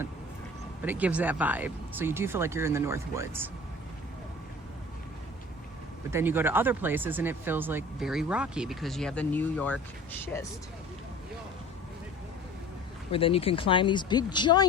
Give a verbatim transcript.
but it gives that vibe. So you do feel like you're in the North Woods. But then you go to other places and it feels like very rocky because you have the New York schist. Where then you can climb these big giant